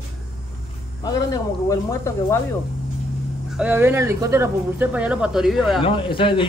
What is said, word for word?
Más grande como que el muerto que Guavio. Oiga, viene el helicóptero por usted para allá para Toribio, ¿verdad? No, esa es de